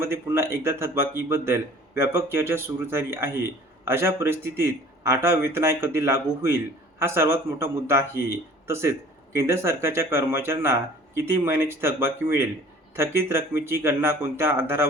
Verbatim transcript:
मध्ये पुन्हा एकदा थकबाकीबद्दल व्यापक चर्चा सुरू झाली आहे। अशा परिस्थितीत आठवा वेतन आयोग कधी लागू होईल हा सर्वात मोठा मुद्दा आहे। तसेच केंद्र सरकारच्या कर्मचाऱ्यांना किती महिन्याची थकबाकी मिळेल, थकीत रकमेची गणना कोणत्या आधारावर